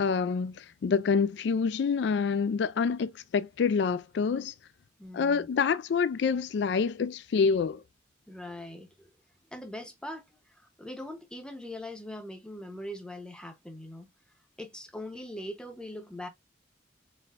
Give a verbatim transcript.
um, the confusion and the unexpected laughters. Uh, Hmm. That's what gives life its flavor. Right. And the best part, we don't even realize we are making memories while they happen, you know. It's only later we look back